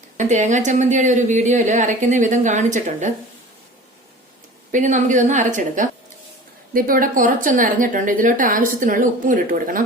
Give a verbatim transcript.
ഞാൻ തേങ്ങാ ചമ്മന്തിയുടെ ഒരു വീഡിയോയില് അരയ്ക്കുന്ന വിധം കാണിച്ചിട്ടുണ്ട്. പിന്നെ നമുക്കിതൊന്ന് അരച്ചെടുക്കാം. ഇതിപ്പോ ഇവിടെ കുറച്ചൊന്ന് അരഞ്ഞിട്ടുണ്ട്. ഇതിലോട്ട് ആവശ്യത്തിനുള്ള ഉപ്പും കൂടി ഇട്ട് കൊടുക്കണം.